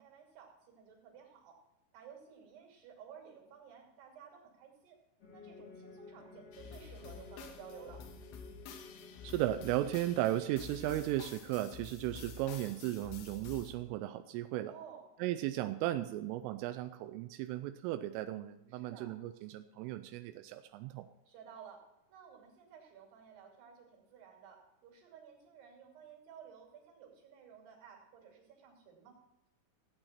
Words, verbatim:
开玩笑，气氛就特别好。打游戏语音时偶尔也用方言，大家都很开心。那这种轻松场景是最适合用方言交流的。是的，聊天、打游戏、吃宵夜这些时刻啊，其实就是方言自然融入生活的好机会了。哦，在一起讲段子，模仿家乡口音，气氛会特别带动人，慢慢就能够形成朋友圈里的小传统。学到了。那我们现在使用方言聊天儿就挺自然的，有适合年轻人用方言交流、分享有趣内容的 App 或者是线上群吗？